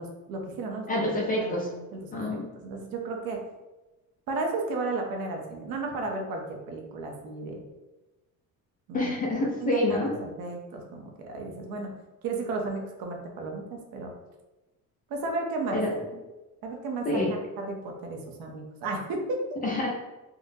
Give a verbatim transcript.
lo que hicieron, ¿no? Ah, los efectos. Los ah. efectos. Entonces yo creo que para eso es que vale la pena ir al cine. No, no para ver cualquier película así de... sí, ¿no? Los efectos, como que ahí dices, bueno, quieres ir con los amigos a comerte palomitas, pero pues a ver qué más. Pero, a ver qué más sí. hay Harry Potter y sus amigos. Ay.